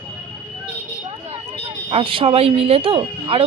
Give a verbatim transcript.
আর সবাই মিলে তো আরো